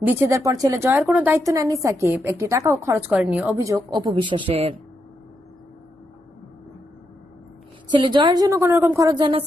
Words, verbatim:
বিচ্ছেদের পর ছেলে জয়ের কোনো দায়িত্ব নেননি সাকিব, একটি টাকাও খরচ করেননি, অভিযোগ অপু বিশ্বাসের। ছেলে জয়ের জন্য কোন রকম খরচ যায় না